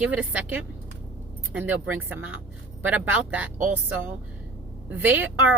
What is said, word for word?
Give it a second and they'll bring some out. But about that also, they are